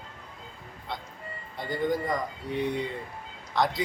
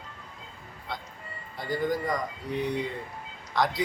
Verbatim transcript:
అదేవిధంగా ఈ ఆర్టీ